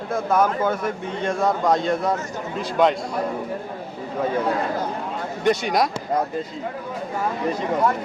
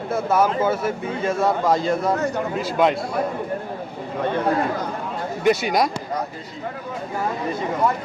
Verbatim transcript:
এটা দাম করেছে বিশ হাজার বাইশ হাজার বিশ বাইশ বিশ বাইশ হাজার দেশি না? হ্যাঁ দেশি দেশি।